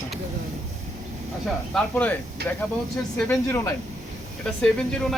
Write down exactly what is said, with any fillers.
আচ্ছা, তারপরে দেখাবো হচ্ছে সেভেন জিরো নাইন। এটা সেভেন জিরো নাইন